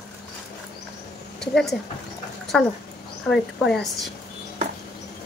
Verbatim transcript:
ঠিক আছে, চলো আবার একটু পরে আসছি।